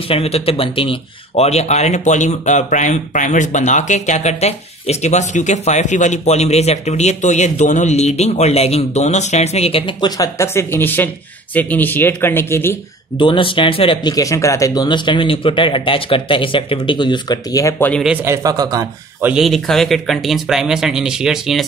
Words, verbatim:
Strand में तो इतने बनते नहीं, और ये आरएनए पॉली प्राइम प्राइमर्स बना के क्या करता है, इसके पास क्योंकि फाइव टी वाली पॉलीमरेज एक्टिविटी है, तो ये दोनों लीडिंग और लैगिंग दोनों स्ट्रैंड्स में ये कहते हैं कुछ हद तक सिर्फ इनिशिएट सिर्फ इनिशिएट करने के लिए दोनों स्ट्रैंड्स में रेप्लिकेशन कराता है, दोनों स्ट्रैंड में न्यूक्लियोटाइड अटैच करता है, इस एक्टिविटी को यूज करती है। यह है पॉलीमरेज अल्फा का काम, और यही लिखा हुआ है कि it contains primase and initiates D N A